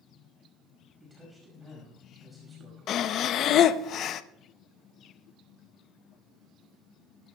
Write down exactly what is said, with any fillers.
He touched it now as he spoke.